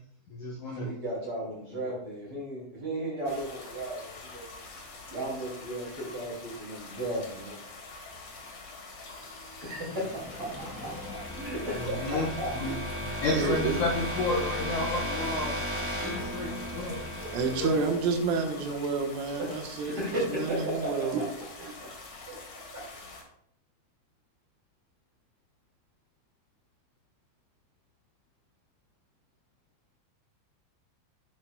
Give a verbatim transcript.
Just so he got y'all in the draft then. If he ain't, if he ain't y'all looking for y'all, y'all look good and took y'all people in the draft, man. Entering the second quarter right now. Hey Trey, I'm just managing well, man. That's it. Just managing well.